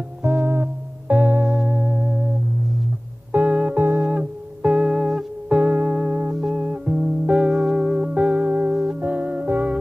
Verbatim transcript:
(no speech)